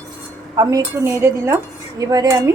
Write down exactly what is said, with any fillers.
আমি একটু নেড়ে দিলাম। এবারে আমি